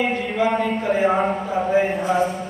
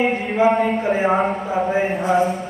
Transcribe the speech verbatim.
ਜੀਵਾਂ ਦੀ ਕਲਿਆਣ ਕਰ ਰਹੇ ਹਨ।